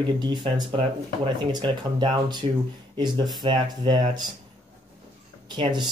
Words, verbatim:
good defense, but I, what I think it's going to come down to is the fact that Kansas